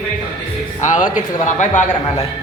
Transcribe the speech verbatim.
ஆ okay Chidambaram நான் போய் பார்க்குறேன் மேலே.